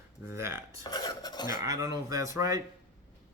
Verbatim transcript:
that. Now, I don't know if that's right.